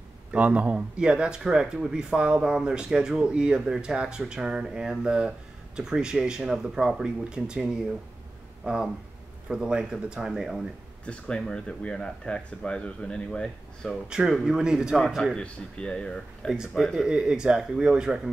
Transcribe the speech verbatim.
on the home. Yeah, that's correct. It would be filed on their Schedule E of their tax return, and the depreciation of the property would continue um, for the length of the time they own it. Disclaimer that we are not tax advisors in any way. So true, you would need to talk, talk to your C P A or tax advisor. Exactly. We always recommend